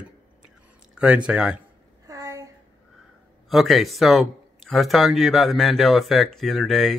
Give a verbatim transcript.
Go ahead and say hi. Hi. Okay, so I was talking to you about the Mandela effect the other day,